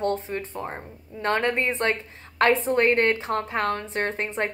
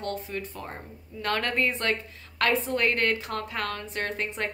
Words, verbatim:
whole food form. None of these like isolated compounds or things like